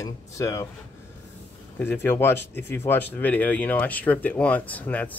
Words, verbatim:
So, because if you'll watch, if you've watched the video, you know I stripped it once, and that's